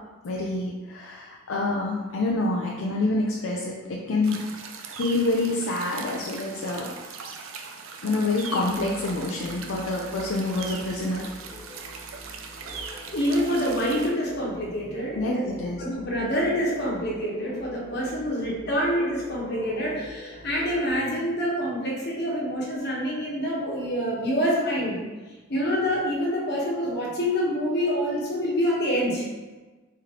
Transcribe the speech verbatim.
very, uh, I don't know, I cannot even express it. It can feel very sad as well as uh, you know, very complex emotion for the person who was a prisoner. Even for the wife, it is complicated. Yes, it For is. the brother, it is complicated. For the person who's returned, it is complicated. And imagine the complexity of emotions running in the uh, viewer's mind. You know, the even the person who's watching the movie also will be on the edge.